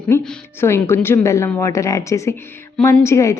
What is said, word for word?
so ఇంకొంచెం బెల్లం water add చేసి మంచిగా అయితే